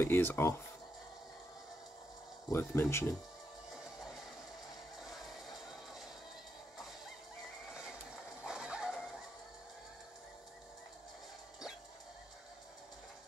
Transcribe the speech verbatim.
It is off. Worth mentioning.